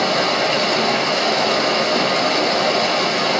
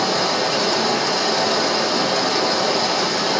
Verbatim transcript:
(no speech)